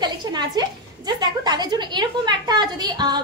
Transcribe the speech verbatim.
collection আছে just দেখো তাদের জন্য এরকম একটা যদি